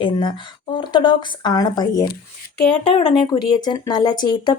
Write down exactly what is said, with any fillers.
എന്ന്. ഓർത്തഡോക്സ് ആണ് പയ്യൻ. കേട്ട ഉടനെ കുര്യച്ചൻ നല്ല ചീത്ത